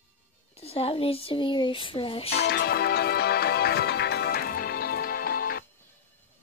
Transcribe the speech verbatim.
This app needs to be refreshed.